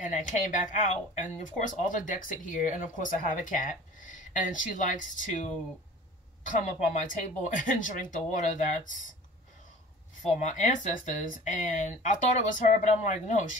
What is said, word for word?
And I came back out, and of course all the decks sit here, and of course I have a cat, and she likes to come up on my table and drink the water that's for my ancestors. And I thought it was her, but I'm like, no, she